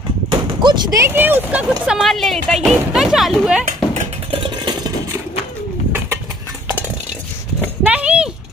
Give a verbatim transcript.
कुछ देखिए उसका कुछ सामान ले लेता है, ये इतना चालू है।